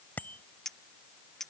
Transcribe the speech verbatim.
(no speech)